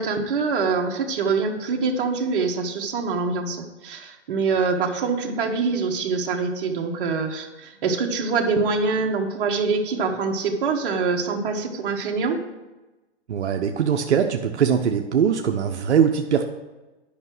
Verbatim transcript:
un peu, heu, en fait, il revient plus détendu et ça se sent dans l'ambiance. Mais heu, parfois on culpabilise aussi de s'arrêter donc heu, est-ce que tu vois des moyens d'encourager l'équipe à prendre ses pauses, heu, sans passer pour un fainéant? Ouais, bah écoute, dans ce cas-là, tu peux présenter les pauses comme un vrai outil de